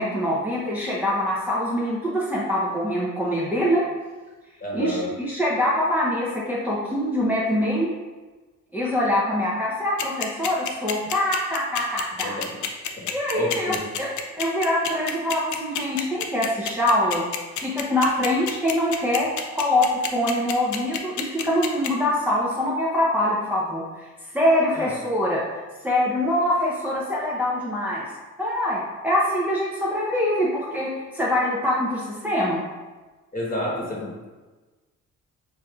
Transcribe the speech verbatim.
e noventa, ele chegava na sala, os meninos tudo sentados comendo, comer dele, né? Uhum. E, e chegava a Vanessa, que é toquinho de um metro e meio, eles olhavam pra minha cara, você é a professora? Eu sou, tá, tá, tá, tá, tá. E aí eu, eu virava pra eles e falava assim, gente, quem quer assistir a aula, fica aqui na frente, quem não quer, coloca o fone no ouvido e fica no fundo da sala, só não me atrapalhe, por favor. Sério, professora? Sério? Não, professora, você é legal demais. Ai, é assim que a gente sobrevive, porque você vai lutar contra o sistema. Exato, você